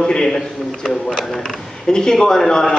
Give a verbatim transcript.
And you can go on and on and on.